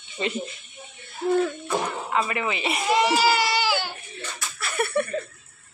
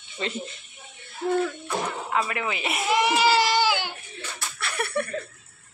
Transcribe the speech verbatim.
പോയി അവിടെ പോയി